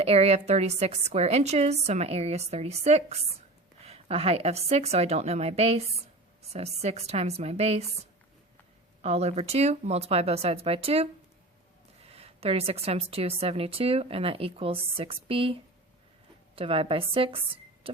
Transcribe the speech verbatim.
area of thirty-six square inches, so my area is thirty-six. A height of six, so I don't know my base. So six times my base, all over two, multiply both sides by two. thirty-six times two is seventy-two, and that equals six b. Divide by six.